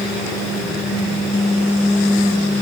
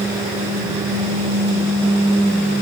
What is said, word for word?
(no speech)